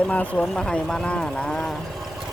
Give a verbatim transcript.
มาสวนมาให้มาหน้านะ